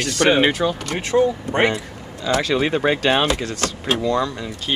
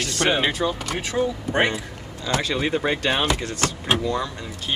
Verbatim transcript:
Just put so, it in neutral. Neutral, brake. Uh, actually, leave the brake down because it's pretty warm, and keep